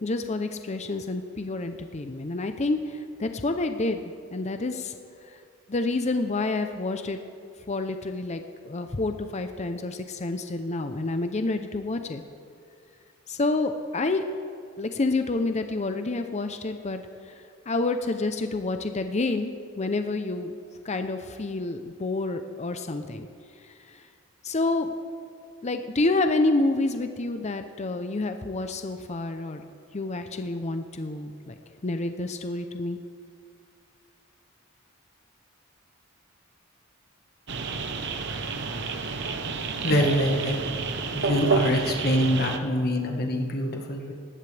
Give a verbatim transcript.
just for the expressions and pure entertainment. And I think that's what I did, and that is the reason why I've watched it for literally like uh, four to five times or six times till now, and I'm again ready to watch it. So I like since you told me that you already have watched it, but I would suggest you to watch it again whenever you kind of feel bored or something. So, like, do you have any movies with you that uh, you have watched so far, or you actually want to like narrate the story to me? Well, well, well, you are explaining that movie in a very beautiful way.